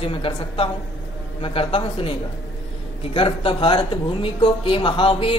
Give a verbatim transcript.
जो मैं कर सकता हूँ मैं करता हूँ सुनेगा कि गर्व भारत भूमि को के महावीर